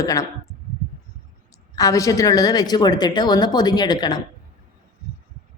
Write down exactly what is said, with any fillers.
കൊടുക്കണം. ആവശ്യത്തിനുള്ളത് വെച്ച് കൊടുത്തിട്ട് ഒന്ന് പൊതിഞ്ഞെടുക്കണം.